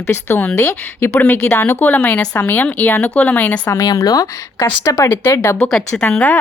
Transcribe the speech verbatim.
అనిపిస్తూ ఉంది. ఇప్పుడు మీకు ఇది అనుకూలమైన సమయం. ఈ అనుకూలమైన సమయంలో కష్టపడితే డబ్బు ఖచ్చితంగా